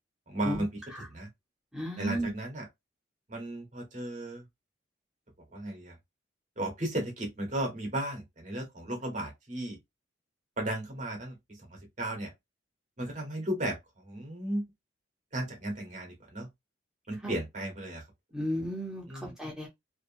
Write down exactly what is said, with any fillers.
ของบางปีก็ถึงนะ อแต่หลังจากา นั้นน่ะ มันพอเจอ จะบอกว่าไงดีอะ จะบอกพิษเศรษฐกิจมันก็มีบ้าง แต่ในเรื่องของโรคระบาดที่ประดังเข้ามาตั้งปี สองพันสิบเก้า เนี่ย มันก็ทำให้รูปแบบของการจัดงานแต่งงานดีกว่าเนาะ มันคเป่ลี่ะ ยนแปลงไปเลยอะครับ อืม เข้าอืม ใจเลย